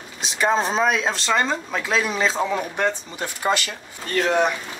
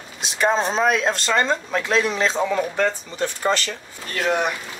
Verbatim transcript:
Dit is de kamer voor mij en voor Simon. Mijn kleding ligt allemaal nog op bed. Moet even het kastje. Hier uh,